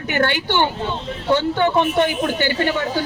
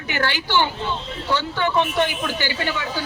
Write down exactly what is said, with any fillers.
రైతు కొంత కొంత ఇప్పుడు తెరిపిన పడుతుంది.